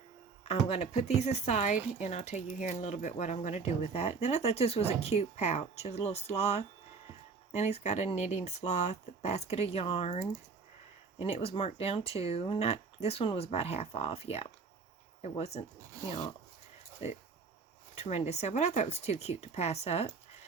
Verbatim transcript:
I'm going to put these aside, and I'll tell you here in a little bit what I'm going to do with that. Then I thought this was a cute pouch. It's a little sloth, and he's got a knitting sloth, a basket of yarn, and it was marked down too. Not this one was about half off. Yeah, it wasn't, you know, a tremendous sale, but I thought it was too cute to pass up.